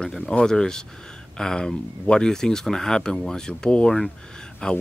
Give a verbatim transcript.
than others? Um, what do you think is going to happen once you're born?